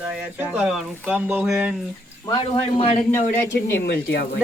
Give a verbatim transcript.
શું કરવાનું કામ બહુ હે મારું હાડ મારે નવડા છે નહીં મળતી આપણે